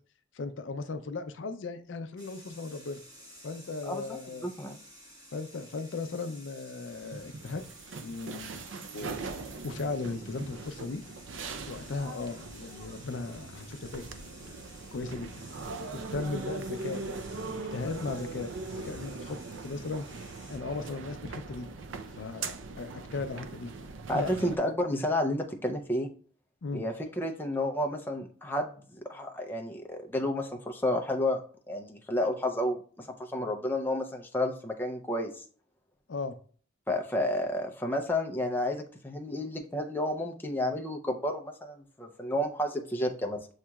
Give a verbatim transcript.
فأنت أو مثلًا ف لأ مش حظ يعني يعني خلّينا نقول فرصة من ربنا، فأنت آه بالضبط، بالضبط معاك. فأنت فأنت مثلًا اجتهدت و و وفعلًا التزمت بالفرصة دي، وقتها آه، يعني ربنا هتشوف نتايج كويسة جدًا، واهتم بقى بذكاء، اجتهاد مع ذكاء، ذكاء إن أنت تحط مثلًا أنا آه مثلًا ناقصني الحتّة دي، فهاجتهد على الحتّة دي، عارف أنت أكبر مثال على اللي أنت بتتكلم في إيه؟ إمم، هي فكرة إن هو مثلًا حد ح يعني جاله مثلًا فرصة حلوة يعني خلّينا نقول حظ أو مثلًا فرصة من ربنا إن هو مثلًا يشتغل في مكان كويس. آه، ف ف فمثلًا يعني عايزك تفهّمني إيه الاجتهاد اللي هو ممكن يعمله ويكبّره مثلًا في في إن هو محاسب في شركة مثلًا؟